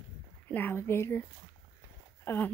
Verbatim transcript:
an alligator. Um,